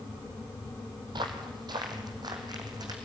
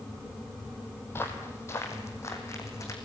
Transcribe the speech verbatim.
(no speech)